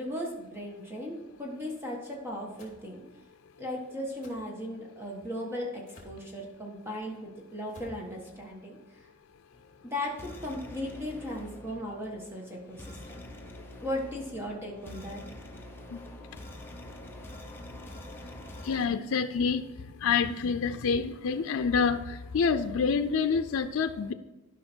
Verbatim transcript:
Reverse brain drain could be such a powerful thing. Like, just imagine a global exposure combined with local understanding that could completely transform our research ecosystem. What is your take on that? Yeah, exactly. I'd feel the same thing. And uh, yes, brain drain is such a